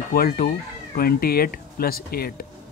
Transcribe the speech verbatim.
Equal to twenty eight plus eight.